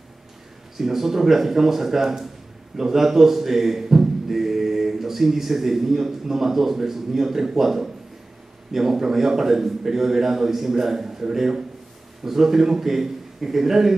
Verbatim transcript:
Si nosotros graficamos acá los datos de, de los índices del niño uno más dos versus niño tres cuatro, digamos, promediado para el periodo de verano, diciembre a febrero, nosotros tenemos que, en general, en